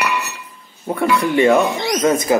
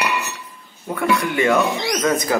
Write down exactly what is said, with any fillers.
وكنخليها زين تكاد